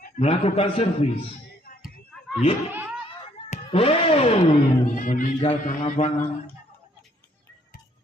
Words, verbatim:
melakukan servis. Yep. Oh, meninggalkan lapangan.